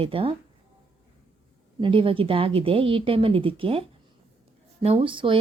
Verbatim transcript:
ಇದು ನೋಡಿ ಇವಾಗ ಇದಾಗಿದೆ. ಈ ಟೈಮಲ್ಲಿ ಇದಕ್ಕೆ ನಾವು ಸೋಯಾ